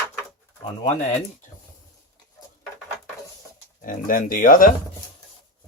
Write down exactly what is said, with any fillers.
on one end, and then the other